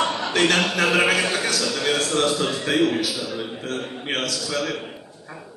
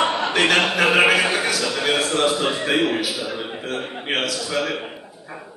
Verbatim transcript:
De így nem, nem remegett a kezed? Nem érezted azt, hogy te jó Isten vagy, te mi az felé?